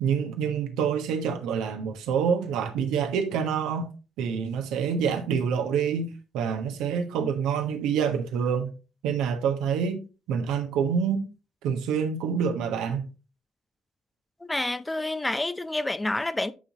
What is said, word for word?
nhưng nhưng tôi sẽ chọn gọi là một số loại pizza ít calo vì nó sẽ giảm điều lộ đi và nó sẽ không được ngon như pizza bình thường, nên là tôi thấy mình ăn cũng thường xuyên cũng được mà bạn. Nhưng mà tôi nãy tôi nghe bạn nói là bạn